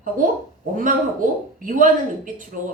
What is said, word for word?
하고 원망하고 미워하는 눈빛으로